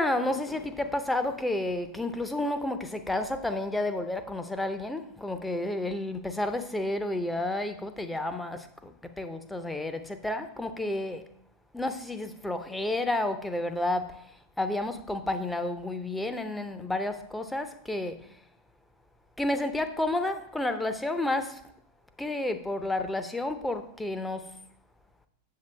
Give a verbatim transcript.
No sé si a ti te ha pasado que, que incluso uno como que se cansa también ya de volver a conocer a alguien, como que el empezar de cero y, ay, ¿cómo te llamas? ¿Qué te gusta hacer? Etcétera. Como que no sé si es flojera o que de verdad habíamos compaginado muy bien en, en varias cosas, que, que me sentía cómoda con la relación más que por la relación, porque nos